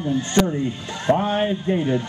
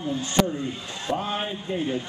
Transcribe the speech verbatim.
and thirty-five gated.